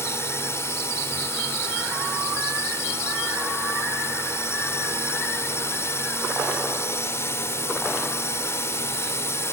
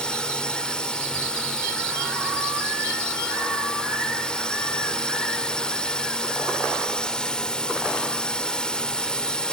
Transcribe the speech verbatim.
(no speech)